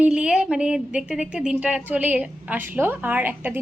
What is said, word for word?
মিলিয়ে মানে দেখতে দেখতে দিনটা চলে আসলো। আর একটা দিন